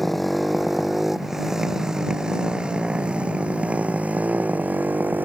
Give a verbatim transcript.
(no speech)